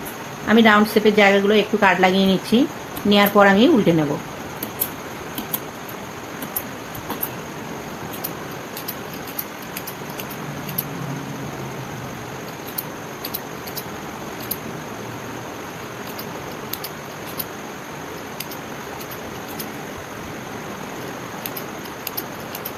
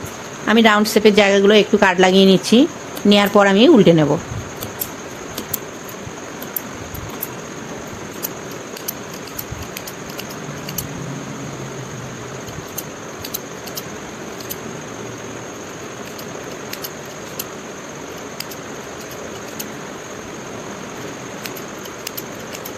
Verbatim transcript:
আমি রাউন্ড শেপের জায়গাগুলো একটু কাট লাগিয়ে নিচ্ছি, নেওয়ার পর আমি উল্টে নেব।